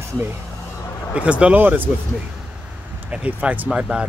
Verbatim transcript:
me, because the Lord is with me, and he fights my battle.